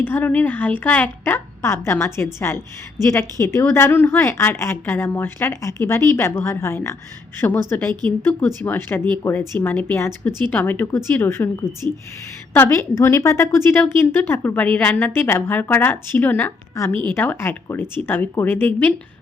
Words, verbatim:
এই ধরনের হালকা একটা পাবদা মাছের ঝাল, যেটা খেতেও দারুণ হয় আর এক গাদা মশলার একেবারেই ব্যবহার হয় না। সমস্তটাই কিন্তু কুচি মশলা দিয়ে করেছি, মানে পেঁয়াজ কুচি, টমেটো কুচি, রসুন কুচি। তবে ধনেপাতা কুচিটাও কিন্তু ঠাকুরবাড়ির রান্নাতে ব্যবহার করা ছিল না, আমি এটাও অ্যাড করেছি। তবে করে দেখবেন,